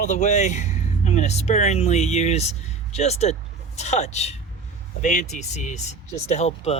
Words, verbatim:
all the way, I'm going to sparingly use just a touch of anti-seize just to help uh,